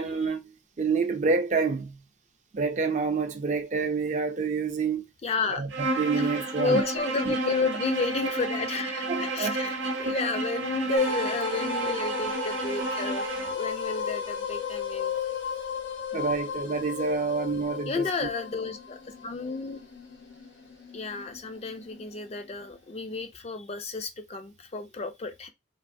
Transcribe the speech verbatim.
and you'll need break time. Break time, how much break time we have to using Yeah, uh, thirty minutes one. most of the people would be waiting for that. Yeah, when does uh, when will I take the break? Uh, when will the, the break time end? Right, that is uh, one more Even the interesting. uh, those uh, some yeah, sometimes we can say that uh, we wait for buses to come for proper time.